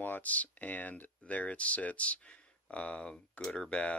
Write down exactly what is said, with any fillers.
watts, and there it sits, uh, good or bad.